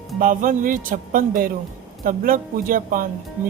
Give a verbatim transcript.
बावन वीर छप्पन भैरों, तबलक पूजा पान,